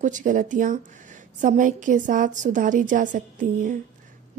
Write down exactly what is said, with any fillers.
कुछ गलतियाँ समय के साथ सुधारी जा सकती हैं।